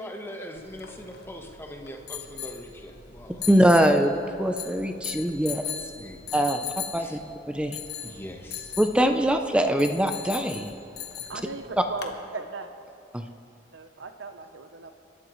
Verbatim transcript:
letters, I mean, I've seen a post coming yet, post will not reach yet. Wow. No, it wasn't reaching yet. Uh, Popeyes and everybody. Yes. Was there a love letter in that day? I